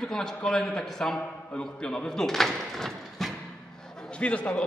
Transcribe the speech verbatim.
Wykonać kolejny taki sam ruch pionowy w dół. Drzwi zostały